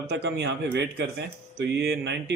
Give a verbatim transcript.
तब तक हम यहाँ पे वेट करते हैं। तो ये नाइन्टी